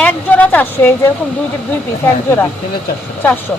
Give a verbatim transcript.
এক জোড়া চারশো, এই যেরকম দুই দুই পিস এক জোড়া চারশো।